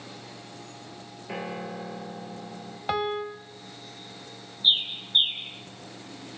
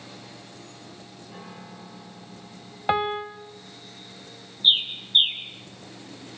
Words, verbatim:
(no speech)